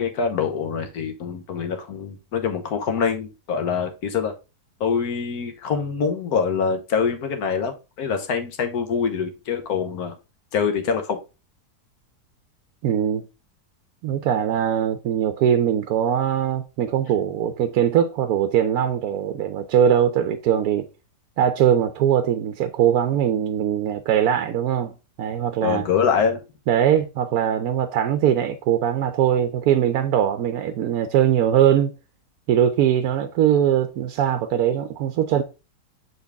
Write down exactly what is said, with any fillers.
cái cá độ này thì tôi, tôi nghĩ là không, nói chung là không không nên gọi là kiểu sao ta, tôi không muốn gọi là chơi mấy cái này lắm, đấy là xem xem vui vui thì được chứ còn ờ, chơi thì chắc là không. Ừ. Với cả là nhiều khi mình có mình không đủ cái kiến thức hoặc đủ tiền nong để để mà chơi đâu, tại vì thường thì đã chơi mà thua thì mình sẽ cố gắng mình mình à, cày lại đúng không, đấy hoặc Ờ, là Cửa lại á. đấy hoặc là nếu mà thắng thì lại cố gắng là thôi, đôi khi mình đang đỏ mình lại à, chơi nhiều hơn, thì đôi khi nó lại cứ xa vào cái đấy nó cũng không rút chân.